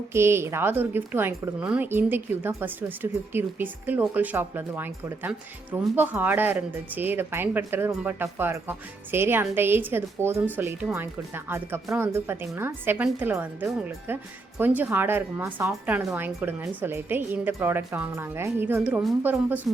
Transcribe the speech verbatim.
Okay ஏதாவது ஒரு gift வாங்கி கொடுக்கணும்னு இந்த க்யூ தான் ஃபஸ்ட்டு ஃபஸ்ட்டு ஃபிஃப்டி ருபீஸ்க்கு லோக்கல் ஷாப்பில் வந்து வாங்கி கொடுத்தேன். ரொம்ப ஹார்டாக இருந்துச்சு, இதை பயன்படுத்துறது ரொம்ப டஃப்பாக இருக்கும். சரி அந்த ஏஜ்க்கு அது போதும்னு சொல்லிட்டு வாங்கி கொடுத்தேன். அதுக்கப்புறம் வந்து பார்த்திங்கன்னா செவன்த்தில் வந்து உங்களுக்கு கொஞ்சம் ஹார்டாக இருக்குமா, சாஃப்டானது வாங்கி கொடுங்கன்னு சொல்லிட்டு இந்த ப்ராடக்ட் வாங்கினாங்க. இது வந்து ரொம்ப ரொம்ப